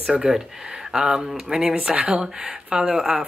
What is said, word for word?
So good. Um, my name is Sal. Follow, uh,